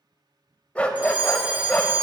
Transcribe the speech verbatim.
(no speech)